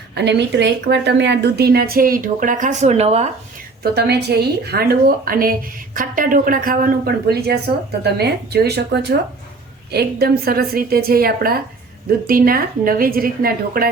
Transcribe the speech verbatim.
અને મિત્રો એકવાર તમે આ દૂધીના છે એ ઢોકળા ખાશો નવા, તો તમે છે એ હાંડવો અને ખટ્ટા ઢોકળા ખાવાનું પણ ભૂલી જશો. તો તમે જોઈ શકો છો એકદમ સરસ રીતે છે એ આપણા દૂધીના નવી જ રીતના ઢોકળા